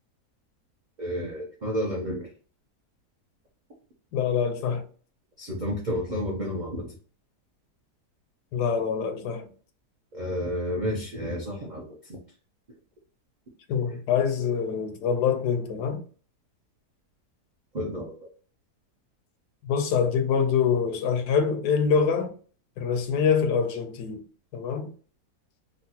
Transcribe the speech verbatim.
آه، هذا ولا فكر؟ لا لا الفحم. بس انت ممكن تبقى متلخبط بينهم عامة. لا لا لا الفحم. آه ماشي، هي صح عامة. عايز آه، تغلطني انت ها. قلنا. بص هديك برضو سؤال حلو. ايه اللغة الرسمية في الأرجنتين؟ تمام.